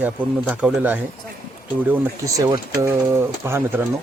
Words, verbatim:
हे आपण दाखवलेलं आहे. तो व्हिडिओ नक्की शेवट पहा मित्रांनो.